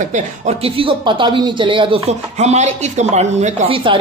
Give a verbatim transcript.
सकते हैं और किसी को पता भी नहीं चलेगा। दोस्तों हमारे इस कंपार्टमेंट में काफी सारी